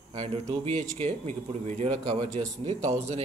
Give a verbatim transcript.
and two BHK మీకు ఇప్పుడు వీడియోలో కవర్ చేస్తుంది థౌజండ్